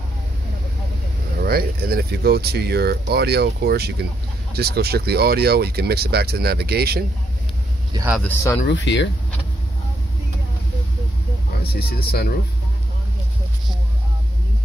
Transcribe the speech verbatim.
All right, and then if you go to your audio, of course, you can just go strictly audio. You can mix it back to the navigation. You have the sunroof here. All right, so you see the sunroof.